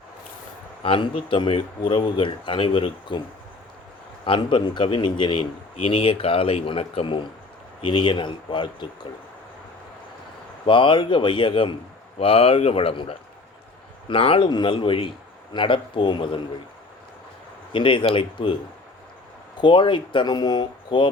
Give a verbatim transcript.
அன்பு தமிழ் உறவுகள் அனைவருக்கும் அன்பன் கவிநெஞ்சனின் இனிய காலை வணக்கமும் இனிய நல் வாழ்த்துக்களும். வாழ்க வையகம், வாழ்க வளமுடன், நாளும் நல்வழி, நடப்போம் அதன் வழி. இன்றைய தலைப்பு, கோழைத்தனமோ கோப